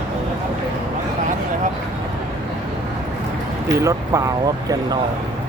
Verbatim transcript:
ตีรถเปล่าครับแกนนอน